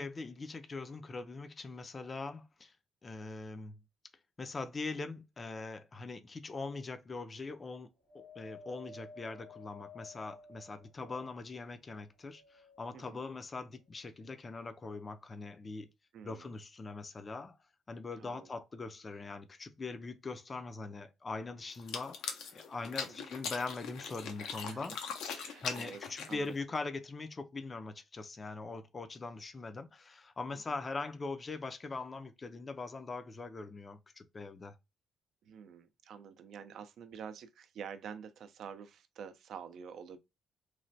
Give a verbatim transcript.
Evde ilgi çekici özgün kırabilmek için mesela, emm, mesela diyelim, eee, hani, hiç olmayacak bir objeyi ol o eee, olmayacak bir yerde kullanmak. Mesela mesela bir tabağın amacı yemek yemektir ama Hı hı. tabağı mesela dik bir şekilde kenara koymak, hani, bir rafın Hımm. üstüne mesela, hani, böyle daha Anladım. tatlı gösterir. Yani küçük bir yeri büyük göstermez, hani, ayna dışında, eee, ayna fikrini beğenmediğimi söyledim bu konuda. Hani, Evet, küçük bir yeri anladım. büyük hâle getirmeyi çok bilmiyorum açıkçası, yani, o o açıdan düşünmedim ama Hı hı. mesela herhangi bir objeye başka bir anlam yüklediğinde bazen daha güzel görünüyor küçük bir evde. Hımm, anladım. Yani, aslında birazcık yerden de tasarruf da sağlıyor